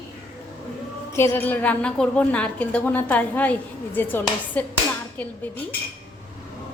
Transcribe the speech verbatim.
কেরালা রান্না করব, নারকেল দেবো না তাই হয়। এই যে চলে এসছে নারকেল বেবি।